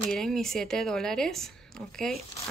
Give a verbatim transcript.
Miren mis siete dólares, ok.